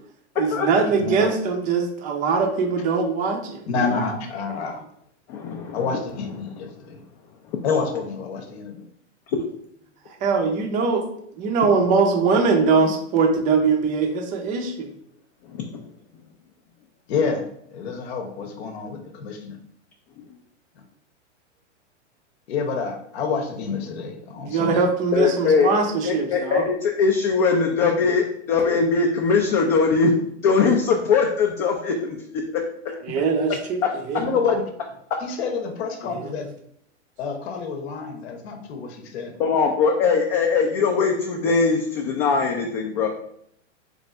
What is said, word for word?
It's nothing against them, just a lot of people don't watch it. Nah, nah, nah, nah. I watched the interview yesterday. I didn't watch the whole game, I watched the interview. Hell, you know, you know when most women don't support the W N B A, it's an issue. Yeah, it doesn't help what's going on with the commissioner. Yeah, but uh, I watched the game yesterday. You gotta help them get some sponsorships. It's an issue when the W N B A commissioner don't even don't even support the W N B A. Yeah, that's true. Yeah. You know what he said in the press conference that uh, Carly was lying. That's not true what she said. Come on, bro. Hey, hey, hey! You don't wait two days to deny anything, bro.